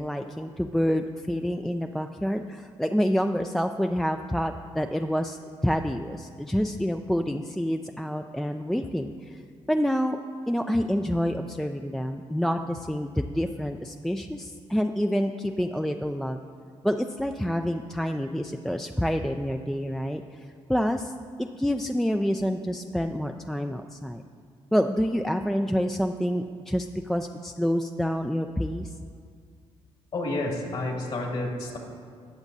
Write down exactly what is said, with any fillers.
liking to bird feeding in the backyard. Like my younger self would have thought that it was tedious, just you know, putting seeds out and waiting. But now, you know, I enjoy observing them, noticing the different species, and even keeping a little log. Well, it's like having tiny visitors Friday in your day, right? Plus, it gives me a reason to spend more time outside. Well, do you ever enjoy something just because it slows down your pace? Oh yes, I've started